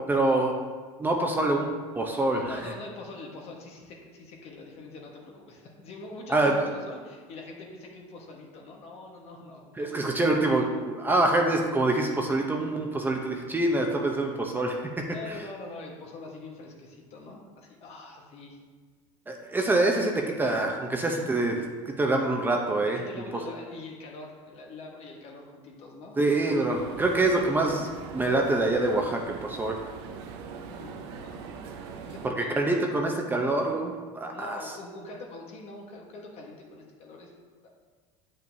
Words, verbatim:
pero no pozole, un pozol. No, no, no el pozol, el pozol, sí, sí sé, sí sé que es la diferencia, no te preocupes. Sí, mu- muchos decimos Ah, pozol y la gente piensa que un pozolito, no, no, no, no, no. es que escuché el último. Ah, gente, es como dijiste pozolito, un pozolito. Dije, China, está pensando en pozole. No, no, no, no, el pozol así bien fresquecito, ¿no? Así, ah, sí. Ese, ese sí te quita, aunque sea, se te quita el hambre un rato, ¿eh? Quita el Un hambre pozo. total y el calor, el, el hambre y el calor juntitos, ¿no? Sí, bro. Creo que es lo que más me late de allá de Oaxaca, el pozol. Porque caliente con este calor, bro. No, Ah, un, un caldo con, sí, no, un, ca- un caldo caliente con este calor es, puta.